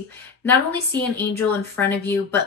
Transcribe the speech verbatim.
not only see an angel in front of you, but